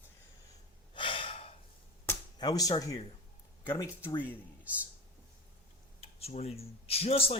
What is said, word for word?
Now we start here. Got to make three of these. So we're going to do just like